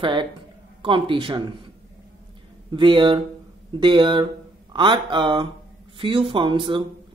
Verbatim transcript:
fact competition, where there are a few firms